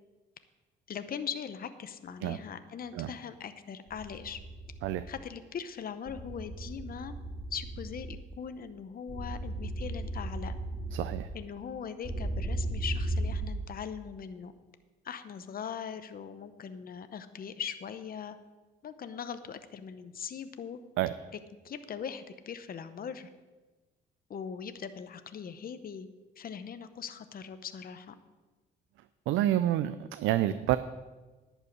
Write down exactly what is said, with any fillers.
لو كان جاي العكس آه. معناها أنا آه. نتفهم أكثر، علاش؟ علاه؟ خاطر الكبير في العمر هو ديما supposé يكون إنه هو المثال الأعلى، صحيح. إنه هو ذاك بالرسمي الشخص اللي إحنا نتعلموا منه، إحنا صغار وممكن أغبياء شوية، ممكن نغلطوا أكثر من اللي نصيبوا، أي. لكن كي يبدا واحد كبير في العمر ويبدا بالعقلية هذي فلهنا نقص خطر بصراحة. والله يم يعني الكبار